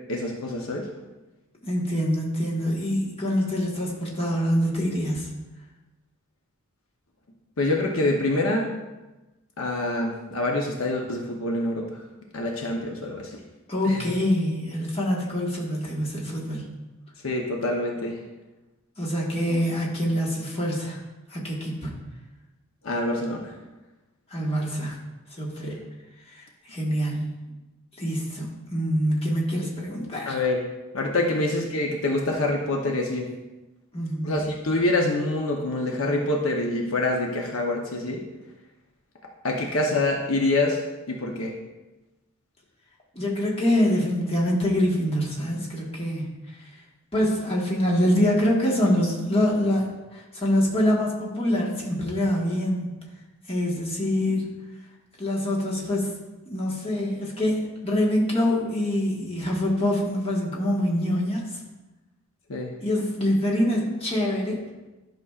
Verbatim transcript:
esas cosas, ¿sabes? Entiendo, entiendo. ¿Y con el teletransportador a dónde te irías? Pues yo creo que de primera a, a varios estadios de fútbol en Europa, a la Champions o algo así. Ok, eres fanático del fútbol, te gusta el fútbol. Sí, totalmente. O sea, que ¿a quién le haces fuerza? ¿A qué equipo? Al Barcelona. Al Barça, súper. Genial. Listo. ¿Qué me quieres preguntar? A ver, ahorita que me dices que, que te gusta Harry Potter y así. Uh-huh. O sea, si tú vivieras en un mundo como el de Harry Potter y fueras de que a Hogwarts y así, ¿a qué casa irías y por qué? Yo creo que definitivamente Gryffindor, ¿sabes? Creo que, pues al final del día creo que son los, lo, la, son la escuela más popular, siempre le va bien. Es decir, las otras pues, no sé, es que Ravenclaw y, y Hufflepuff me parecen como muy ñoñas. Sí. Y Slytherin es chévere,